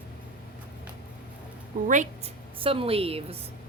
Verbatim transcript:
raked some leaves.